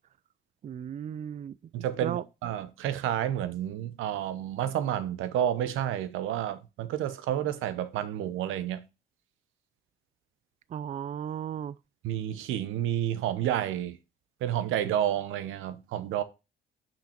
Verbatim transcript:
อืมมันจะเป็นแล้วอ่าคล้ายๆเหมือนอ่ามัสมั่นแต่ก็ไม่ใช่แต่ว่ามันก็จะเขาก็จะใส่แบบมันหมูอะไรอย่างเงี้ยอ๋อมีขิงมีหอมใหญ่เป็นหอมใหญ่ดองอะไรเงี้ยครับหอมดอง